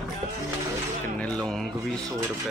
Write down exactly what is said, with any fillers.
किन्ने लौंग भी सौ रुपए